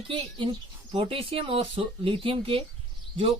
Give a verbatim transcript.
कि इन पोटेशियम और लिथियम के जो